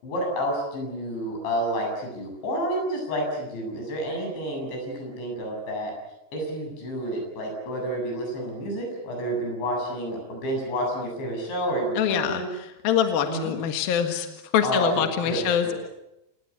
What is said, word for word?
What else do you, uh, like to do? Or not even just like to do, is there anything that you can think of that if you do it, like, whether it be listening to music, whether it be watching or binge watching your favorite show or Oh, yeah. cooking, I love watching you my shows. Of course, I love Okay, watching my good, shows. good.